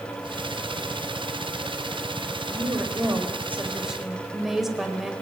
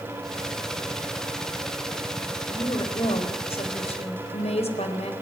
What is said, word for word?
"You were ill," said Lucia, amazed by Mary's